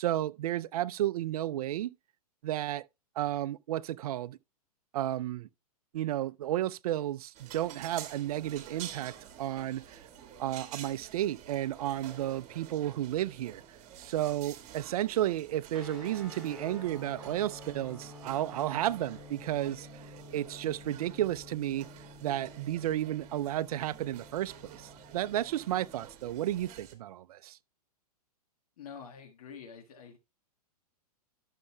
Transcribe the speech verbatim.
So there's absolutely no way that, um, what's it called? Um, you know, the oil spills don't have a negative impact on, uh, on my state and on the people who live here. So essentially, if there's a reason to be angry about oil spills, I'll I'll have them because it's just ridiculous to me that these are even allowed to happen in the first place. That that's just my thoughts though. What do you think about all this? No, I agree. I, I